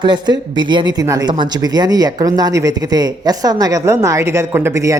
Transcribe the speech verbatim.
Plus biryani తినాలి. మంచి బిర్యానీ ఎక్కడుందా అని వెతికితే ఎస్ఆర్ నగర్లో నాయుడు గారి కుండ బిర్యానీ